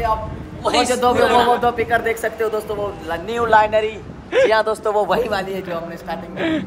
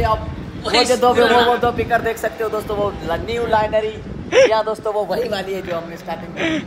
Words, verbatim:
आप वो जो दो वो वो दो पिकर देख सकते हो दोस्तों, वो न्यू लाइनरी, या दोस्तों वो वही वाली है जो हमने स्टार्टिंग में